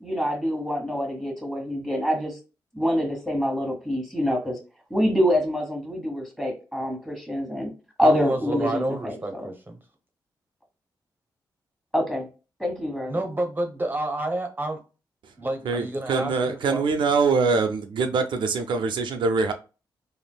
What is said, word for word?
you know, I do want Noah to get to where he's getting. I just wanted to say my little piece, you know, because we do as Muslims, we do respect um, Christians and other Muslim, religions. I don't respect faith, so. Christians. Okay, thank you very much. No, but but uh, I I'm like. Okay. Are you gonna can uh, can we now um, get back to the same conversation that we had?